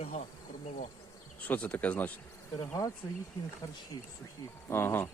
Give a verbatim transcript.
Перга, кормова. Що це таке значить? Перга – це їхні харчі сухі. Ага.